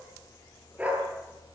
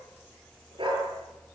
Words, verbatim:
(no speech)